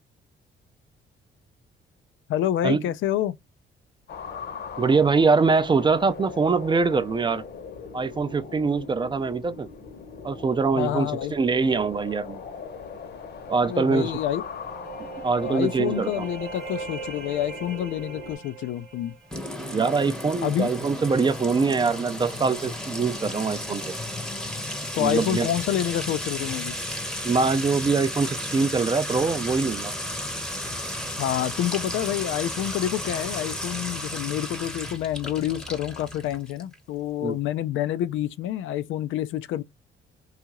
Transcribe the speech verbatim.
Hello भाई, hello- कैसे हो? बढ़िया भाई यार, मैं सोच रहा था अपना फोन अपग्रेड कर लूं यार। आईफोन फिफ्टीन यूज कर रहा था मैं अभी तक। अब सोच रहा हूँ हाँ हाँ आईफोन हाँ भाई। सिक्सटीन ले ही आऊं भाई यार मैं। अरे आजकल मैं भाई आई आजकल मैं चेंज आईफोन का करता हूँ। लेने का क्यों सोच रहे हो भाई? आईफोन का लेने का क्यों सोच रहे हो तुम? यार आईफोन अभी आईफोन से बढ़िया फोन नहीं है यार, मैं दस साल से यूज कर रहा हूँ आईफोन को। तो मतलब आईफोन ये कौन सा लेने का सोच रहे हो तुम अभी? मैं जो भी आईफोन सिक्सटीन चल रहा है प्रो वो ही लूंगा। हाँ, तुमको पता है भाई आईफोन का देखो क्या है। आईफोन जैसे मेरे को तो देखो, मैं एंड्रॉइड यूज कर रहा हूँ काफी टाइम से ना, तो हम्म। मैंने मैंने भी बीच में आईफोन के लिए स्विच कर